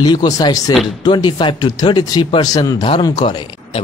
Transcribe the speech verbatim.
লিউকোসাইটসের twenty five two thirty three percent ধারণ করে।